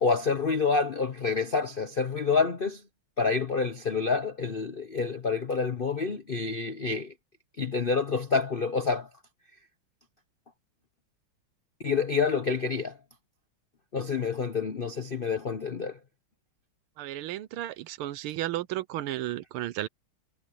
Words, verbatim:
o hacer ruido an- o regresarse, hacer ruido antes para ir por el celular, el, el- para ir para el móvil y, y- y tener otro obstáculo, o sea, ir, ir a lo que él quería. No sé si me dejó enten- no sé si me dejó entender. A ver, él entra y consigue al otro con el, con el teléfono.